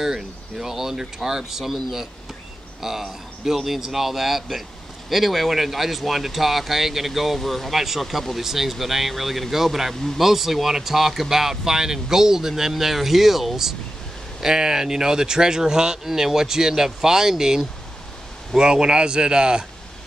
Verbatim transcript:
and you know, all under tarps, some in the uh, buildings and all that. But anyway, when I, I just wanted to talk, I ain't gonna go over, I might show a couple of these things, but I ain't really gonna go. But I mostly want to talk about finding gold in them there hills, and you know, the treasure hunting and what you end up finding. Well, when I was at uh,